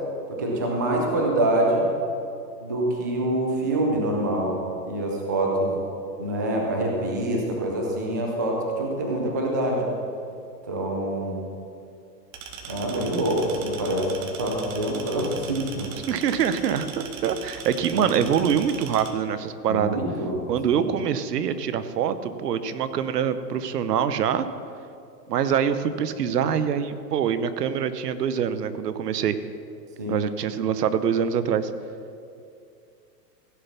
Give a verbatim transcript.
porque ele tinha mais qualidade do que o filme normal. E as fotos, né, para revista, coisa assim, as fotos que tinham que ter muita qualidade. Então, é bem louco, parece. É que, mano, evoluiu muito rápido nessas paradas. Quando eu comecei a tirar foto, pô, eu tinha uma câmera profissional já, mas aí eu fui pesquisar e aí, pô, e minha câmera tinha dois anos, né, quando eu comecei. Sim. Ela já tinha sido lançada dois anos atrás.